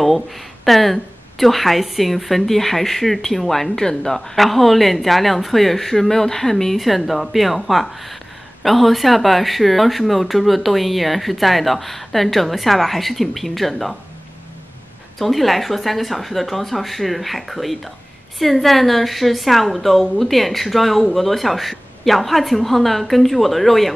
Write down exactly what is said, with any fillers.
但就还行，粉底还是挺完整的。然后脸颊两侧也是没有太明显的变化。然后下巴是当时没有遮住的痘印依然是在的，但整个下巴还是挺平整的。总体来说，三个小时的妆效是还可以的。现在呢是下午的五点，持妆有五个多小时。氧化情况呢，根据我的肉眼